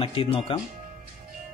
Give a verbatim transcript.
Connect ചെയ്ത് നോക്കാം.